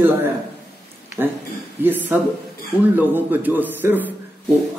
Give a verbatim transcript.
है, ये सब उन लोगों को जो सिर्फ वो